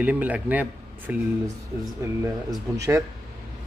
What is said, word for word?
يلم الاجناب في الاسبونشات